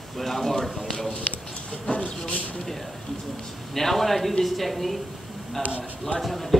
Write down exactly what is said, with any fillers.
but I work on it over. That was really good. Yeah. Now when I do this technique, uh, a lot of times I do